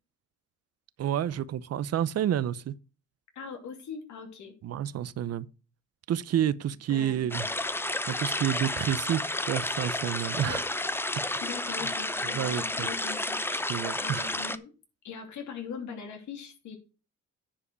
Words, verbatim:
Ouais, je comprends. C'est un seinen aussi. Ah, aussi? Ah, ok. Ouais, c'est un seinen. Tout ce qui est, tout ce qui Ouais. est, enfin, tout ce qui est dépressif, ouais, c'est un seinen. D'accord, ok. Ouais, Ouais, je vois très bien. je vois. Je te vois. Euh, et après, par exemple, Banana Fish, c'est